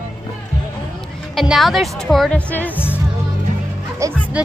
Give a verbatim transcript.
And now there's tortoises. It's the